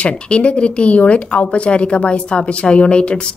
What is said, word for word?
integrity unit ഔപചാരികമായി സ്ഥാപിച്ച United